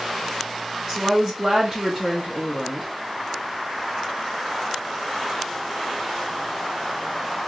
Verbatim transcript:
So I was glad to return to England.